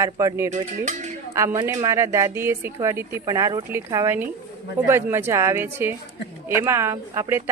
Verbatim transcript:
પડની રોટલી આ મને મારા દાદીએ શીખવાડી હતી, પણ આ રોટલી ખાવાની ખૂબ જ મજા આવે છે. એમાં આપણે